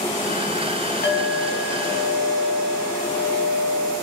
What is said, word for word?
(no speech)